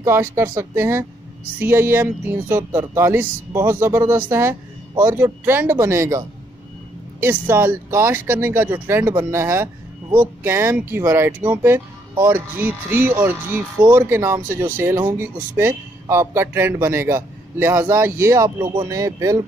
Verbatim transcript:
काश्त कर सकते हैं। सी आई एम तीन सौ तरतालीस बहुत ज़बरदस्त है। और जो ट्रेंड बनेगा इस साल काश्त करने का, जो ट्रेंड बनना है वो कैम की वैरायटियों पे और जी थ्री और जी फोर के नाम से जो सेल होंगी उस पर आपका ट्रेंड बनेगा। लिहाजा ये आप लोगों ने बिल्कुल